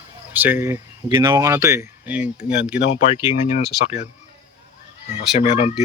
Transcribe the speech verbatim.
Kasi ginawang ano to eh, yan, ginawang parkingan niya ng sasakyan. Kasi meron